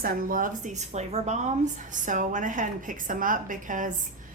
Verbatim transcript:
Son loves these flavor bombs, so I went ahead and picked some up because